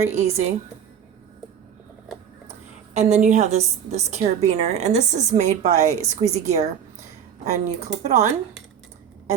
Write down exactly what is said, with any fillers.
easy. And then you have this, this carabiner, and this is made by Squeezy Gear. And you clip it on.